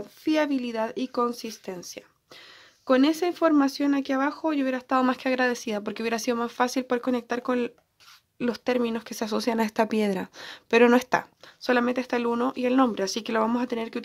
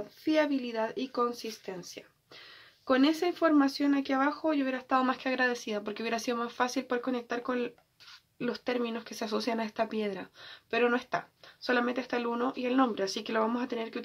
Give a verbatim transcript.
fiabilidad y consistencia. Con esa información aquí abajo yo hubiera estado más que agradecida porque hubiera sido más fácil poder conectar con los términos que se asocian a esta piedra, pero no está, solamente está el uno y el nombre, así que lo vamos a tener que